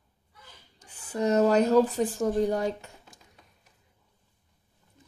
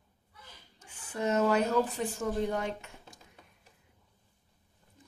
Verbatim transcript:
So I hope this will be like